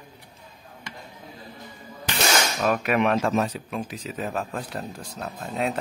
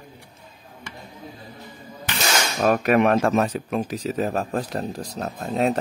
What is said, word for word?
Oke, mantap, masih pelung di situ ya Pak Bos, dan untuk senapannya